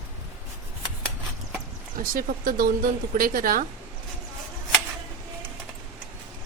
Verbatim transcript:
असे फक्त दोन दोन तुकडे करा